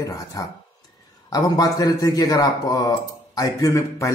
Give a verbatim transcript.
रहा था। अब हम बात कर लेते हैं कि अगर आप आईपीओ में पहले